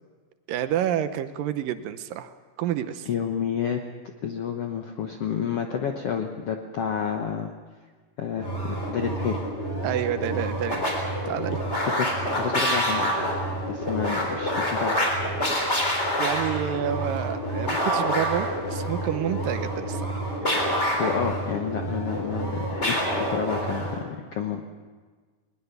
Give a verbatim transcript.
يعني ده كان كوميدي جدا الصراحة، كوميدي بس. يوميات زوجة مفروسة ما تابعتش قوي، ده بتاع آه، داليا الحيري. ايوه ده ده ده بتاع ده. كنت كنت اتفرج على حلقة بس ما مش مش متابع. يعني هو يعني ما كنتش بتابعه، بس هو كان ممتع جدا الصراحة. هو اه يعني لا، ما ما ما بحبش اتفرج على ك- كم